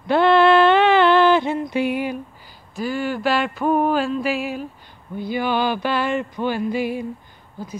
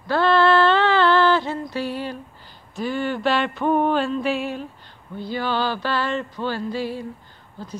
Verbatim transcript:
bär en del, du bär på en del och jag bär på en del, och till